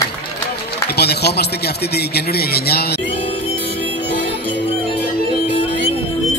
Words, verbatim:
Υποδεχόμαστε και αυτή την καινούρια γενιά.